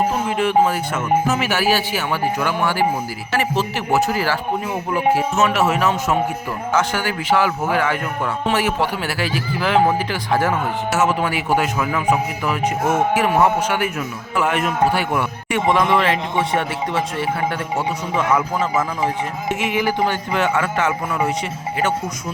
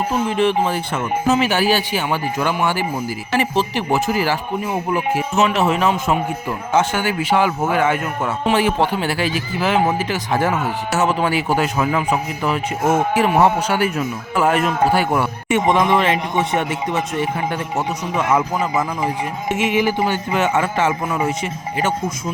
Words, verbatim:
নতুন ভিডিও তোমাদের স্বাগত। আমি দাঁড়িয়ে আছি আমাদের জোড়া মহাদেব মন্দিরে। এখানে প্রত্যেক বছরই রাস পূর্ণিমা উপলক্ষে ঘন্টা হরিনাম সংকীর্তন, তার সাথে বিশাল ভোগের আয়োজন করা। তোমাদেরকে প্রথমে দেখাই যে কিভাবে মন্দিরটাকে সাজানো হয়েছে। দেখাবো তোমাদেরকে কোথায় হরিনাম সংকীর্তন হচ্ছে ও এর মহাপ্রসাদের জন্য আয়োজন কোথায় করা হয়। প্রধান এন্ট্রি করছি আর দেখতে পাচ্ছ এখানটাতে কত সুন্দর আলপনা বানানো হয়েছে। এগিয়ে গেলে তোমরা দেখতে পাবে আরেকটা আলপনা রয়েছে, এটা খুব সুন্দর।